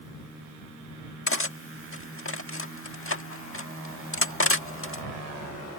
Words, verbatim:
(no speech)